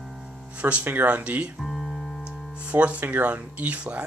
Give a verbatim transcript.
first finger on D, fourth finger on E flat,